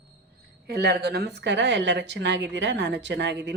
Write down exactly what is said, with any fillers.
ಎಲ್ಲರಿಗೂ ನಮಸ್ಕಾರ. ಎಲ್ಲರೂ ಚೆನ್ನಾಗಿದ್ದೀರಾ? ನಾನು ಚೆನ್ನಾಗಿದ್ದೀನಿ.